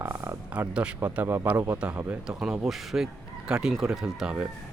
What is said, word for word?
আট দশ পাতা বা বারো পাতা হবে, তখন অবশ্যই কাটিং করে ফেলতে হবে।